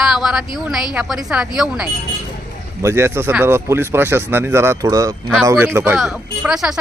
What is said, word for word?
आवारात येऊ नये, ह्या परिसरात येऊ नये. म्हणजे याच्या संदर्भात पोलीस प्रशासनाने जरा थोडं मनाव घेतलं पाहिजे. प्रशासन